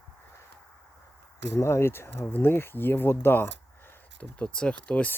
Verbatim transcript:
І навіть в них є вода. Тобто це хтось